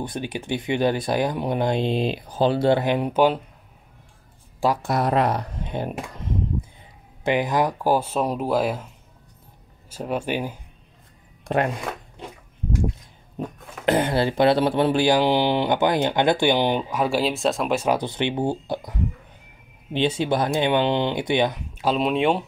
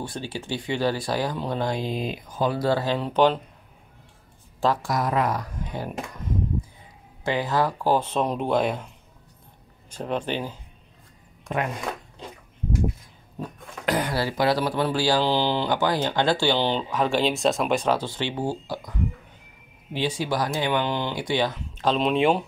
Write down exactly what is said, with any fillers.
Sedikit review dari saya mengenai holder handphone Takara hand P H nol dua ya, seperti ini, keren. Daripada teman-teman beli yang apa yang ada tuh yang harganya bisa sampai seratus ribu, dia sih bahannya emang itu ya, aluminium,